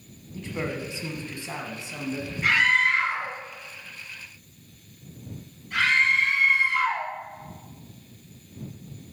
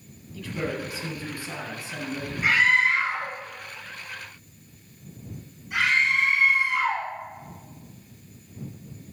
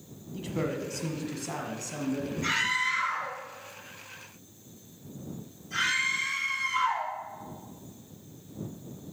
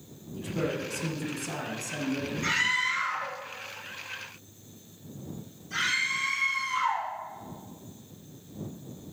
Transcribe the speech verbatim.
Each bird seems to sound some rhythm.